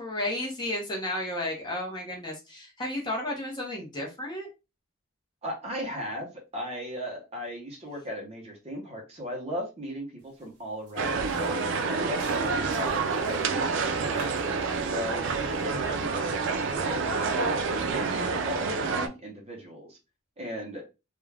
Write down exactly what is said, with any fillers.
crazy, and so now you're like, "Oh my goodness." Have you thought about doing something different? I I have. I uh, I used to work at a major theme park, so I love meeting people from all around the world. And that's what I started doing. And uh, I started meeting people, and I started meeting individuals. And